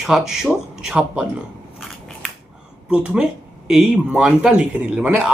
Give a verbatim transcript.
সাতশো ছাপ্পান্ন। প্রথমে এই মানটা লিখে নিলেন, মানে